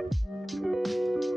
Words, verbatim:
(no speech)